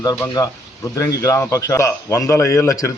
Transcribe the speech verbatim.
సందర్భంగా రుద్రంగి గ్రామ పక్షాల వందల ఏళ్ల చరిత్ర